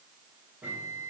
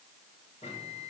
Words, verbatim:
(no speech)